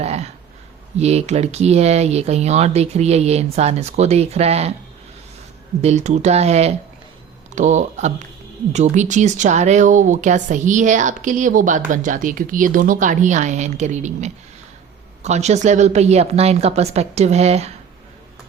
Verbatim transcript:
है। ये एक लड़की है, ये कहीं और देख रही है, ये इंसान इसको देख रहा है, दिल टूटा है। तो अब जो भी चीज़ चाह रहे हो वो क्या सही है आपके लिए, वो बात बन जाती है, क्योंकि ये दोनों कार्ड ही आए हैं इनके रीडिंग में। कॉन्शियस लेवल पे ये अपना इनका पर्सपेक्टिव है,